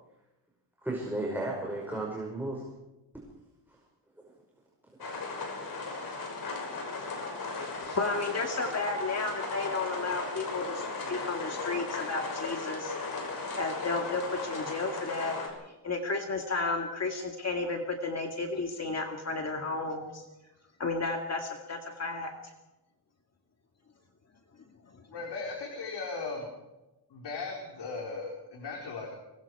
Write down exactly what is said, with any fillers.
Which they half of their country is Muslim. Well, I mean, they're so bad now that they don't allow people to speak on the streets about Jesus. That they'll, they'll put you in jail for that. And at Christmas time, Christians can't even put the nativity scene out in front of their homes. I mean, that that's a, that's a fact. Right. I think they uh, banned uh, evangelizing.